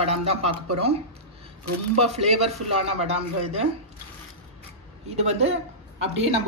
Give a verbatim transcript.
வடாம் தான் பார்க்க போகிறோம். ரொம்ப ஃப்ளேவர்ஃபுல்லான வடாம்ங்க இது. இது வந்து அப்படியே நம்ம